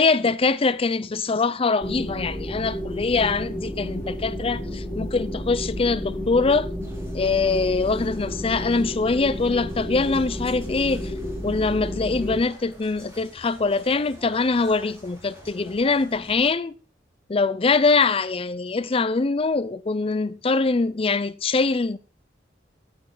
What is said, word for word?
هي الدكاترة كانت بصراحة رهيبة. يعني أنا الكلية عندي كانت دكاترة ممكن تخش كده الدكتورة إيه واخدة في نفسها قلم شوية تقول لك طب يلا مش عارف ايه، ولما تلاقي البنات تت- تضحك ولا تعمل طب أنا هوريكم، كانت تجيب لنا امتحان لو جدع يعني يطلع منه، وكنا نضطر ن- يعني تشيل